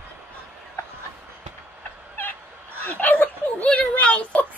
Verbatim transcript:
I wrote William Rose.